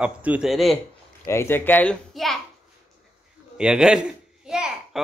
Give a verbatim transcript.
Up to tak ada. Yang itu akal? Ya. Ya kan? Ya.